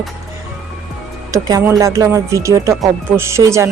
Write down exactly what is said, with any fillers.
তো কেমন লাগলো আমার ভিডিওটা অবশ্যই জানাবেন।